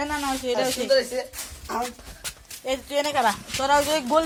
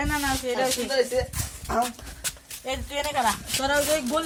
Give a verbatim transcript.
না না সেটা এই তুই এনে করা তোরা ওই গোল